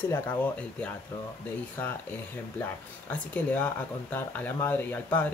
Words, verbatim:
se le acabó el teatro de hija ejemplar. Así que le va a contar a la madre y al padre